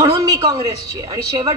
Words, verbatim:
म्हणून मी काँग्रेसची आहे. आणि शेवट